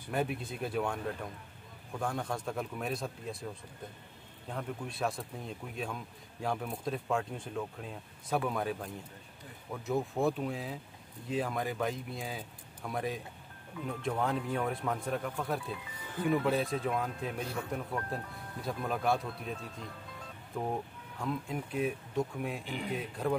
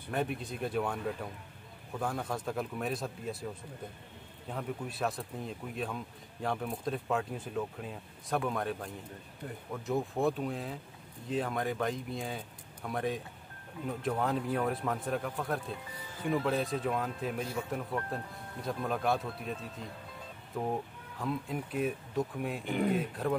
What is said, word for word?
मैं भी किसी का जवान बैठा हूँ, खुदा न खास्ता कल को मेरे साथ भी ऐसे हो सकते हैं। यहाँ पे कोई सियासत नहीं है, कोई ये हम यहाँ पे मुख्तलिफ़ पार्टियों से लोग खड़े हैं, सब हमारे भाई हैं। और जो फौत हुए हैं ये हमारे भाई भी हैं, हमारे जवान भी हैं। और इस मानसरा का फ़ख्र थे, तीनों बड़े ऐसे जवान थे। मेरी वक्तन फ़वक्तन इनके साथ मुलाकात होती रहती थी। तो हम इनके दुख में, इनके घर